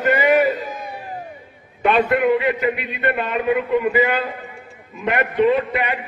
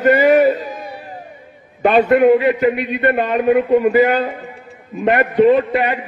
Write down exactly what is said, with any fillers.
दस दिन हो गए चन्नी जी के नाल मैनूं घुमदिया, मैं दो टैग